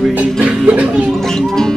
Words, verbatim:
free.